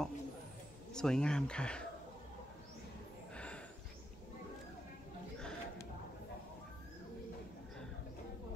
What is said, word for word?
สวยงามค่ะ